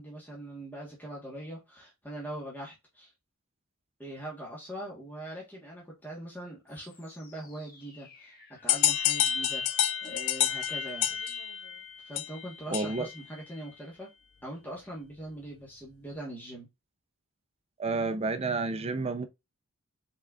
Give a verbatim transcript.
عندي مثلًا بقى ذاكرة عضلية، فأنا لو رجعت آآ هارجع أسرع، ولكن أنا كنت عايز مثلًا أشوف مثلًا بقى هواية جديدة، أتعلم حاجة جديدة آآ هكذا يعني. فأنت ممكن ترشّح والله مثلًا حاجة تانية مختلفة؟ أو أنت أصلًا بتعمل إيه بس بعيد عن الgym؟ آآ بعيدًا عن الgym مم